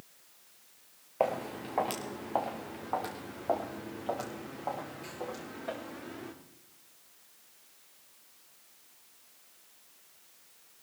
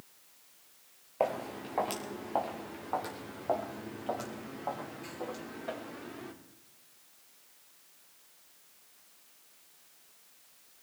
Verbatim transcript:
(no speech)